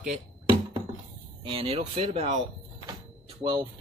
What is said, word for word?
it, and it'll fit about twelve